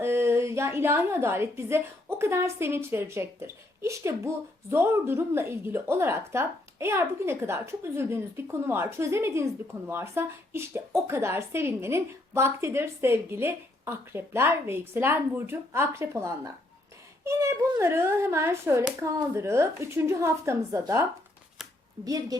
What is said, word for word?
e, yani ilahi adalet bize o kadar sevinç verecektir. İşte bu zor durumla ilgili olarak da eğer bugüne kadar çok üzüldüğünüz bir konu var, çözemediğiniz bir konu varsa işte o kadar sevinmenin vaktidir sevgili akrepler ve yükselen burcu akrep olanlar. Yine bunları hemen şöyle kaldırıp üçüncü haftamıza da bir